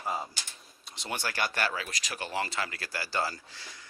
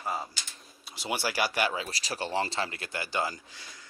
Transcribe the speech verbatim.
Um, so once I got that right, which took a long time to get that done,